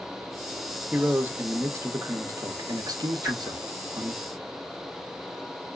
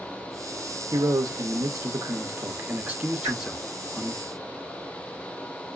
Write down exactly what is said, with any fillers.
He rose in the midst of the colonel's talk and excused himself on the spot.